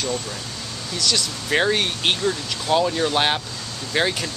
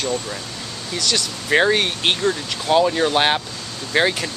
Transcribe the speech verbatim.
children. He's just very eager to crawl in your lap, very